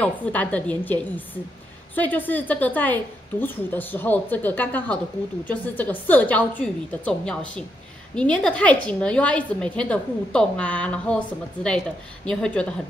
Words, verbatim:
有负担的连结意识。所以就是这个在独处的时候，这个刚刚好的孤独，就是这个社交距离的重要性。你黏得太紧了，又要一直每天的互动啊，然后什么之类的，你也会觉得很